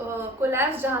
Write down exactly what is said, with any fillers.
collabs जहाँ